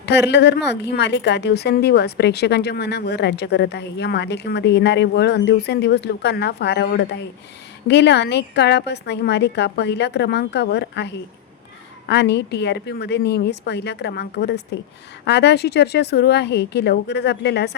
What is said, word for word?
ठरलं तर मग ही मालिका दिवसेंदिवस प्रेक्षकांच्या मनावर राज्य करत आहे. या मालिकेमध्ये येणारे वळण दिवसेंदिवस लोकांना फार आवडत आहे. गेल्या अनेक काळापासून ही मालिका पहिल्या क्रमांकावर आहे आणि टी आर पीमध्ये नेहमीच पहिल्या क्रमांकावर असते. आता अशी चर्चा सुरू आहे की लवकरच आपल्याला